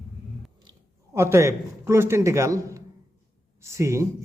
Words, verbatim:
অতএব closed integral C